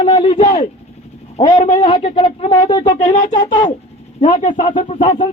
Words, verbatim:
ना ली जाए। और मैं यहाँ के कलेक्टर महोदय को कहना चाहता हूँ, यहाँ के शासन प्रशासन